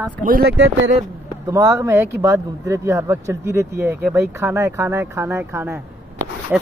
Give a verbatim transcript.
मुझे लगता है तेरे दिमाग में है कि बात घूमती रहती है, हर वक्त चलती रहती है कि भाई खाना है खाना है खाना है खाना है।